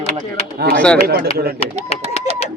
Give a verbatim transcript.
చూడండి